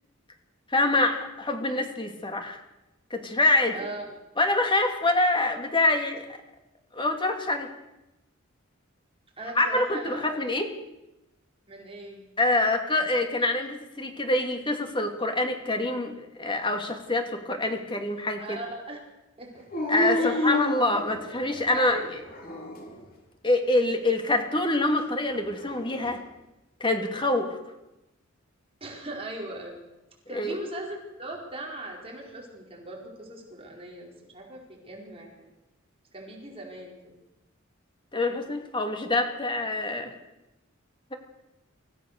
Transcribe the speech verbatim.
فاهمة حب الناس لي الصراحة. كانت شايفاه عادي، اه. ولا بخاف ولا بتاعي، ما بتفرجش عليه. انا عارفة انا كنت بصراحه بخاف من ايه؟ من ايه؟ آه ك- آه، كان على ام بي سي ثلاثة كده يجي قصص القرآن الكريم، آه، او الشخصيات في القرآن الكريم حاجة كده. اه. آه سبحان الله، ما تفهميش انا. ايوه. ال- الكرتون اللي هم الطريقة اللي بيرسموا بيها كانت بتخوف. ايوه ايوه. كان في يعني مسلسل اللي هو بتاع تامر حسني، كان برضو قصص قرآنية، بس مش عارفة في انهي واحد، بس كان بيجي زمان كده. تامر حسني، اه مش ده بتاع